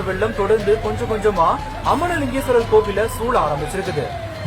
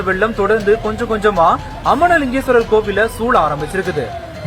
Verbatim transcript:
வெள்ளம் தொடர்ந்து கொஞ்சம் கொஞ்சமா அமனலிங்கேஸ்வரர் கோவில சூழ ஆரம்பிச்சிருக்குது.